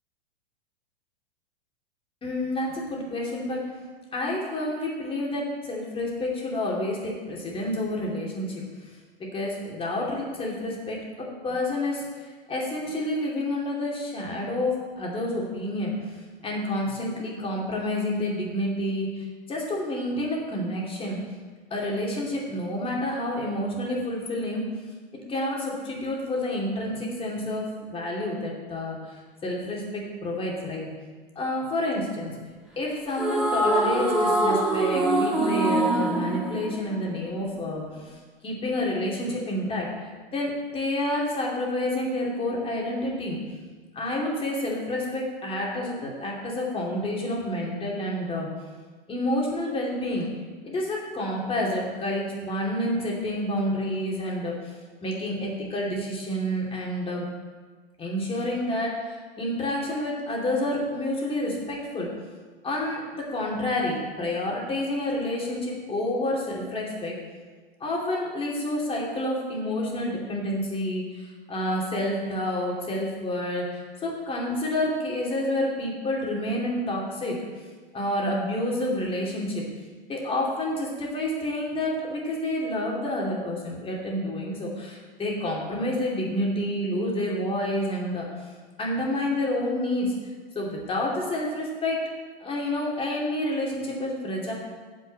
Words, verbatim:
Mm, that's a good question, but I firmly believe that self-respect should always take precedence over relationship, because without re- self-respect, a person is essentially living under the shadow of others' opinion and constantly compromising their dignity just to maintain a connection. A relationship, no matter how emotionally fulfilling, it cannot substitute for the intrinsic sense of value that uh, self-respect provides, right? Uh, for instance, if someone tolerates disrespect, betrayal, or manipulation in the name of uh, keeping a relationship intact, then they are sacrificing their core identity. I would say self-respect act as the, act as a foundation of mental and uh, emotional well-being. It is a compass that guides one in setting boundaries and uh, making ethical decision and uh, ensuring that interaction with others are mutually respectful. On the contrary, prioritizing a relationship over self respect often leads to a cycle of emotional dependency, uh, self doubt, self worth. So, consider cases where people remain in toxic or abusive relationship. They often justify staying that because they love the other person, yet in doing so, they compromise their dignity, lose their voice, and uh, undermine their own needs. So, without the self respect, uh, you know, any relationship is fragile.